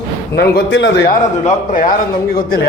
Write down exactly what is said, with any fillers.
ನಂಗೆ ಗೊತ್ತಿಲ್ಲ ಅದು ಯಾರದು ಡಾಕ್ಟ್ರ್ ಯಾರದು ನಮಗೆ ಗೊತ್ತಿಲ್ಲ.